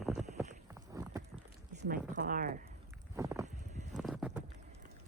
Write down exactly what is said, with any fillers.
It's my car.